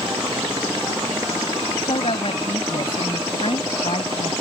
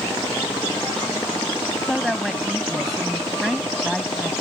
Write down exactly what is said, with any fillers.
Photo went paintless in the frank white light.